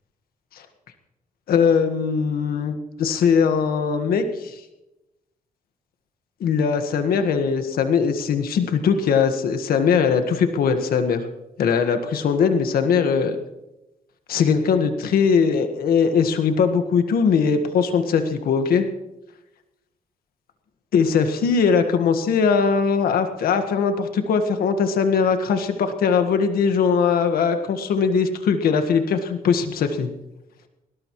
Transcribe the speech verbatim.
Euh, c'est un mec, il a sa mère, et sa mère, c'est une fille plutôt qui a sa mère, elle a tout fait pour elle, sa mère. Elle a, elle a pris soin d'elle, mais sa mère, euh, c'est quelqu'un de très. Elle, elle sourit pas beaucoup et tout, mais elle prend soin de sa fille, quoi, ok? Et sa fille, elle a commencé à, à- à faire n'importe quoi, à faire honte à sa mère, à cracher par terre, à voler des gens, à, à consommer des trucs. Elle a fait les pires trucs possibles, sa fille.